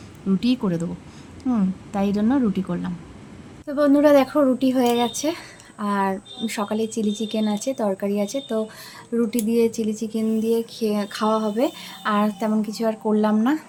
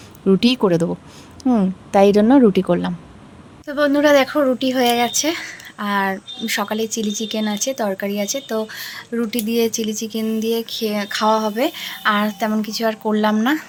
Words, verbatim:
রুটিই করে দেবো। হুম তাই জন্য রুটি করলাম। তো বন্ধুরা দেখো রুটি হয়ে গেছে, আর সকালে চিলি চিকেন আছে, তরকারি আছে, তো রুটি দিয়ে চিলি চিকেন দিয়ে খেয়ে খাওয়া হবে। আর তেমন কিছু আর করলাম না,